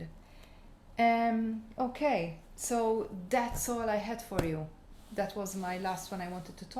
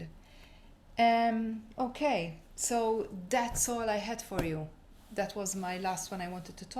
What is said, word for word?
Um, okay, so that's all I had for you. That was my last one I wanted to talk